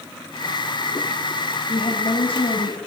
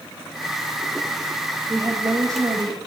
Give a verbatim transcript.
We had many to know the